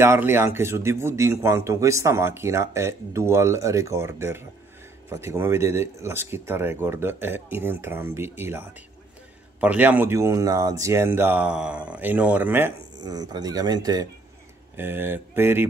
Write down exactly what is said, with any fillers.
darli anche su D V D, in quanto questa macchina è dual recorder. Infatti, come vedete, la scritta record è in entrambi i lati. Parliamo di un'azienda enorme, praticamente eh, per i